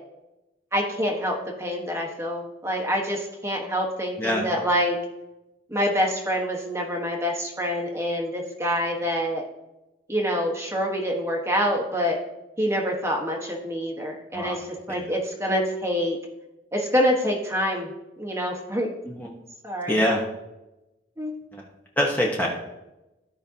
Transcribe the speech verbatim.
I can't help the pain that I feel. Like, I just can't help thinking Yeah. that, like, my best friend was never my best friend, and this guy that, you know, sure, we didn't work out, but he never thought much of me either, and it's Wow, just, like, yeah. it's gonna take it's gonna take time, you know, for Mhm. Sorry. Yeah. Mm. Yeah, it does take time.